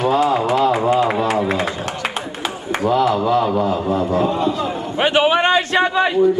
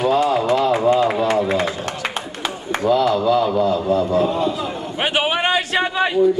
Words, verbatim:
वाह वाह वाह वाह वाह वाह वाह वाह वाह वाह वाह